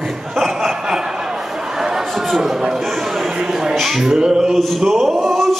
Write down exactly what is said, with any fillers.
是不是我的观点？Честно